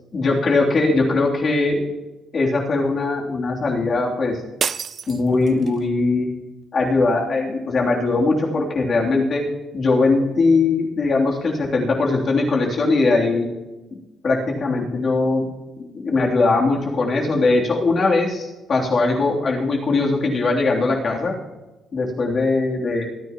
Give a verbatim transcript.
Yo creo que, yo creo que esa fue una, una salida pues muy, muy ayuda, eh, o sea, me ayudó mucho porque realmente yo vendí, digamos que el setenta por ciento de mi colección y de ahí prácticamente yo me ayudaba mucho con eso. De hecho, una vez pasó algo, algo muy curioso que yo iba llegando a la casa después de, de